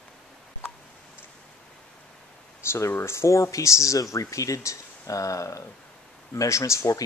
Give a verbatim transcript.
So there were four pieces of repeated uh, measurements, four